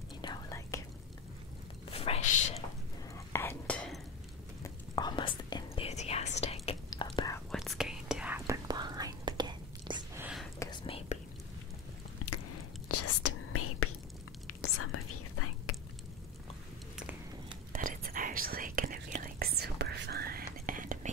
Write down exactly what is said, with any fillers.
you know, like fresh and almost enthusiastic about what's going to happen behind the games. Because maybe, just maybe, some of you think that it's actually gonna be like super fun and